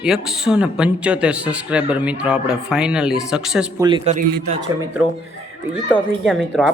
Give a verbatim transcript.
એકસો ને પંચોતેર સબસ્ક્રાઈબર મિત્રો આપણે ફાઇનલી સક્સેસફુલી કરી લીધા છે મિત્રો. એ તો થઈ ગયા મિત્રો.